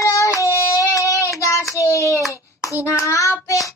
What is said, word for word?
रहे जाशे सिन्हा पे